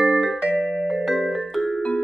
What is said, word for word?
(no speech)